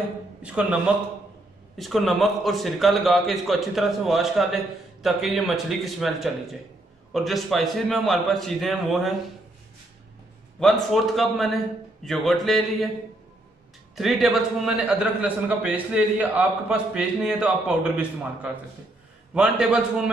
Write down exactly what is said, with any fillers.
इसको नमक इसको नमक और सिरका लगा के इसको अच्छी तरह से वॉश कर ले ताकि ये मछली की स्मेल चली जाए। और जो स्पाइसेस में हमारे पास चीजें हैं वो हैं वन फोर्थ कप मैंने योगर्ट ले लिए, थ्री टेबल स्पून मैंने अदरक लहसुन का पेस्ट ले लिया। आपके पास पेस्ट नहीं है तो आप पाउडर भी इस्तेमाल कर सकते हैं। One table spoon